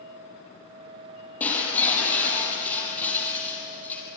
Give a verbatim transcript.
(no speech)